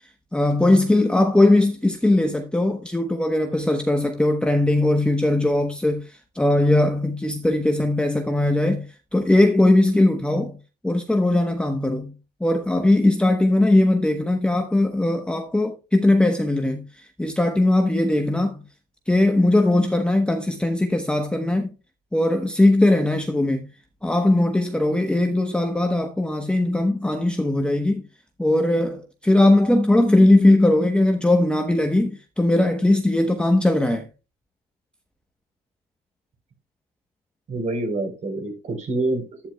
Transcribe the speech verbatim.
अ, कोई स्किल, आप कोई भी स्किल ले सकते हो, यूट्यूब वगैरह पे सर्च कर सकते हो ट्रेंडिंग और फ्यूचर जॉब्स, या किस तरीके से हम पैसा कमाया जाए। तो एक कोई भी स्किल उठाओ और उस पर रोजाना काम करो। और अभी स्टार्टिंग में ना ये मत देखना कि आप अ, आपको कितने पैसे मिल रहे हैं। स्टार्टिंग में आप ये देखना कि मुझे रोज करना है, कंसिस्टेंसी के साथ करना है और सीखते रहना है शुरू में। आप नोटिस करोगे एक दो साल बाद आपको वहां से इनकम आनी शुरू हो जाएगी। और फिर आप मतलब थोड़ा फ्रीली फील करोगे कि अगर जॉब ना भी लगी तो मेरा एटलीस्ट ये तो काम चल रहा है। वही बात है, कुछ लोग